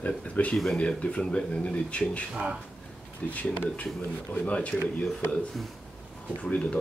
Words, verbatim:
Especially when they have different vet and then they change, ah. they change the treatment. Okay, now I check the ear first. Mm. Hopefully the